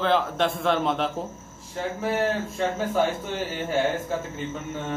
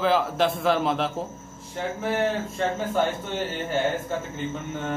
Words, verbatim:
दस हजार मादा को। शर्ट में शर्ट में साइज तो ये है इसका तकरीबन